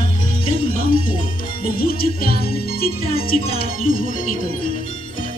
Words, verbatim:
dan mampu mewujudkan cita-cita luhur itu.